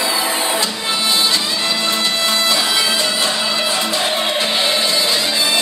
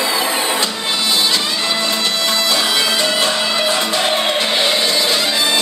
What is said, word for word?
(no speech)